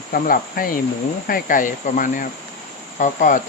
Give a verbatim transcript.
สำหรับให้หมูให้ไก่ประมาณนี้ครับเขาก็